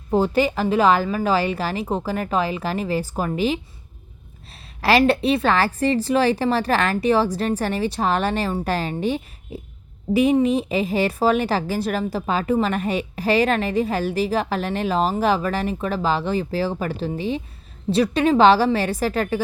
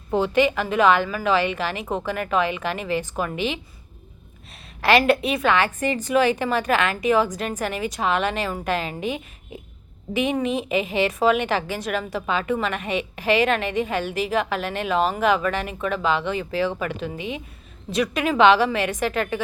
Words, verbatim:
పోతే అందులో almond oil కానీ కోకోనట్ ఆయిల్ కానీ వేసుకోండి. అండ్ ఈ ఫ్లాక్స్ సీడ్స్లో అయితే మాత్రం యాంటీ ఆక్సిడెంట్స్ అనేవి చాలానే ఉంటాయండి. దీన్ని హెయిర్ ఫాల్ని తగ్గించడంతో పాటు మన హె హెయిర్ అనేది హెల్తీగా అలానే లాంగ్గా అవ్వడానికి కూడా బాగా ఉపయోగపడుతుంది. జుట్టుని బాగా మెరిసేటట్టుగా